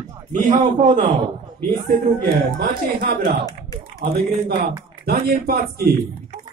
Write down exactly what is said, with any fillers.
Michał Ponał, miejsce drugie Maciej Habrat, a wygrywa Daniel Packi.